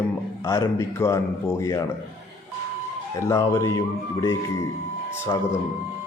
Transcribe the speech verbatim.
ആരംഭിക്കാൻ പോവുകയാണ്. എല്ലാവരെയും ഇവിടേക്ക് സ്വാഗതം